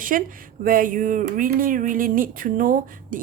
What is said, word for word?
where you really really need to know the